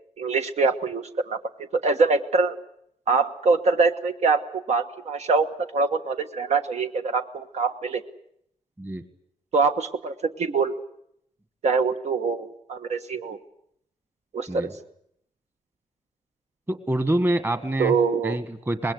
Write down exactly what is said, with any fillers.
English भी आपको use करना पड़ती है। तो एज एन एक्टर आपका उत्तरदायित्व है कि आपको बाकी भाषाओं का थोड़ा बहुत नॉलेज रहना चाहिए कि अगर आपको काम मिले जी तो आप उसको परफेक्टली बोल, चाहे उर्दू हो, अंग्रेजी हो, उस तरह से। तो उर्दू में आपने तो, कहीं कोई